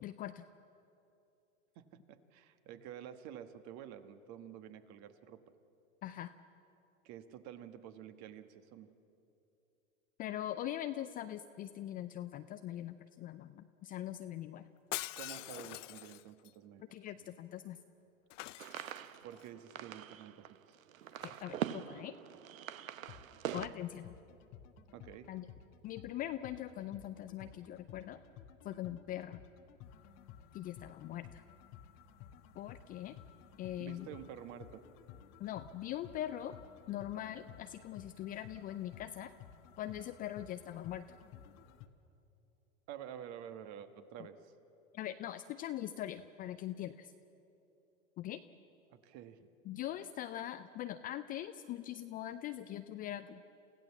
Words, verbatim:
El cuarto. El que da hacia la azotehuela, donde todo el mundo viene a colgar su ropa. Ajá. Que es totalmente posible que alguien se asome. Pero obviamente sabes distinguir entre un fantasma y una persona normal. O sea, no se ven igual. ¿Cómo sabes distinguir entre un fantasma? Porque yo he visto fantasmas. ¿Por qué dices que he visto fantasmas? A ver, opa, ¿eh? Pon atención. Ok. Mi primer encuentro con un fantasma que yo recuerdo fue con un perro. Y ya estaba muerto. Porque... Eh, ¿Viste un perro muerto? No, vi un perro normal, así como si estuviera vivo en mi casa, cuando ese perro ya estaba muerto. A ver, a ver, a ver, a ver, otra vez. A ver, no, escucha mi historia para que entiendas. ¿Ok? Ok. Yo estaba, bueno, antes, muchísimo antes de que yo tuviera